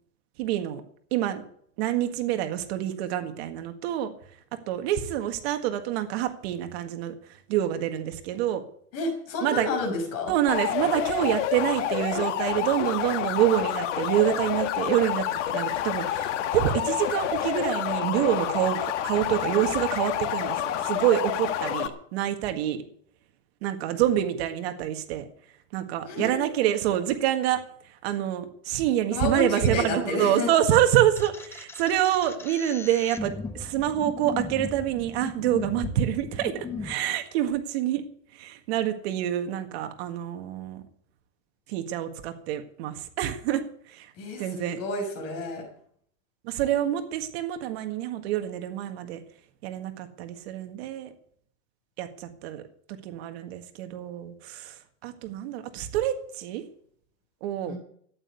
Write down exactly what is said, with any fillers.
日々の今何日目だよストリークがみたいなのと、あとレッスンをした後だとなんかハッピーな感じのデュオが出るんですけど、え、そんなまだのあるんですそうか？なんです。まだ今日やってないっていう状態でどんどんどんどん午後になって夕方になって夜になってってなると、多分ほぼいちじかんおきぐらいにデュオの顔顔というか様子が変わってくるんですよ。すごい怒ったり泣いたり、なんかゾンビみたいになったりして、なんかやらなければそう時間があの深夜に迫れば迫るほど、そうそうそうそう、それを見るんで、やっぱスマホをこう開けるたびにあデュオが待ってるみたいな気持ちになるっていう、なんかあのーフィーチャーを使ってますえ全然、すごいそれ。まあ、それをもってしてもたまにね、ほんと夜寝る前までやれなかったりするんでやっちゃった時もあるんですけど、あとなんだろう、あとストレッチを